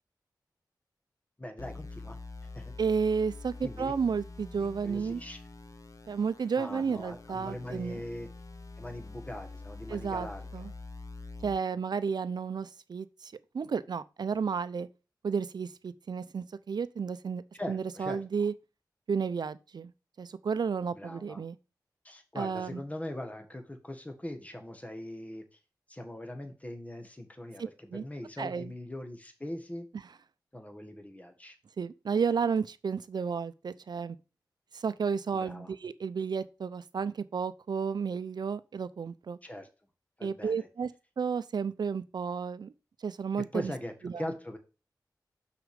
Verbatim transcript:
Bene dai, continua. E so che Dimmi, però dimmi. molti Mi giovani incuriosisce. cioè molti Ah giovani in no, ha hanno realtà le tenden mani le mani bucate, sono di manica larga. Esatto. ceh magari hanno uno sfizio. Comunque no, è normale godersi gli sfizi, nel senso che io tendo a send a spendere Certo, certo. soldi più nei viaggi, ceh su quello non ho Brava. problemi. Guarda, Ehm secondo me guarda anche que questo qui diciamo sei siamo veramente in sincronia, Sì? perché per me i soldi Okay. migliori spesi sono quelli per i viaggi. Sì. No, io là non ci penso due volte, ceh so che ho i soldi Brava. e il biglietto costa anche poco, meglio e lo compro. Certo, fai E per il bene. resto sempre un po' mhmm, cioè sono Che molto poi sai che è più che restia. altro pe